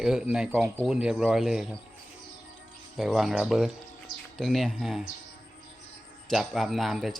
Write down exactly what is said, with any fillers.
เออในกองปูนเรียบร้อยเลยครับไปวางระเบิดตรงเนี้ยฮะจับอาบน้ำแต่